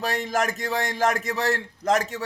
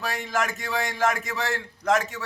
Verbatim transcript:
Bahin Ladki Bahin Ladki Bahin Ladki Bahin